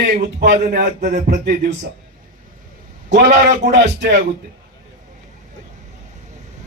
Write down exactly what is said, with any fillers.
ಉತ್ಪಾದನೆ ಆಗ್ತದೆ ಪ್ರತಿ ದಿವಸ. ಕೋಲಾರ ಕೂಡ ಅಷ್ಟೇ ಆಗುತ್ತೆ.